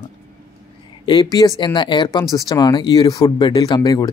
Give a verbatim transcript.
A P S എന്ന air pump സിസ്റ്റമാണ് ഈ ഒരു ഫുഡ് ബെഡിൽ കമ്പനി കൊടുത്തത്.